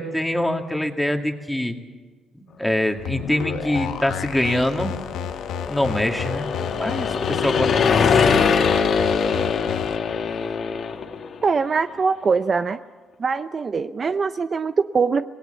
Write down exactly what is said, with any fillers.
tenho aquela ideia de que é, em time que tá se ganhando, não mexe, né? Mas o pessoal gosta de... É, mas é aquela coisa, né? Vai entender. Mesmo assim tem muito público